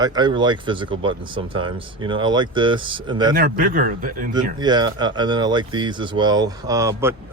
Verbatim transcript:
I, I like physical buttons sometimes. You know, I like this and that. And they're bigger in the, here. Yeah, uh, and then I like these as well. Uh, but